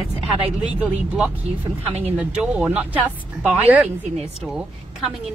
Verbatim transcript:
It's how they legally block you from coming in the door, not just buying yep. things in their store, coming in